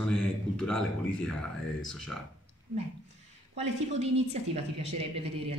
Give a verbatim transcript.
culturale, politica e sociale. Beh, quale tipo di iniziativa ti piacerebbe vedere